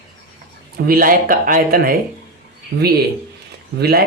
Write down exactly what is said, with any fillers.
विलायक का आयतन है वी ए। विलायक